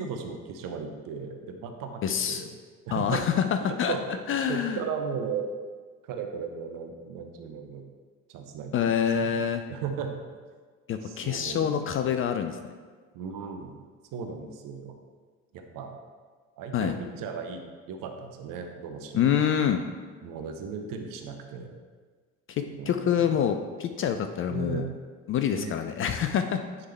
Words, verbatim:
年も決勝まで行って、で、また負でけて、す。ああ。そこからもう、かれこれもう何何十年もチャンスないって感じですね。えー、やっぱ決勝の壁があるんですね。うん、そうなんですよ。やっぱ、相手のピッチャーがいい良かったんですよね、どの試合も。うーん。もうね、全然打てる気しなくて。結局もうピッチャーよかったらもう無理ですからね。